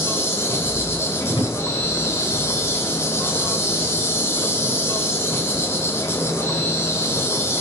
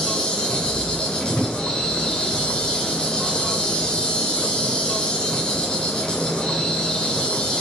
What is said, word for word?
(no speech)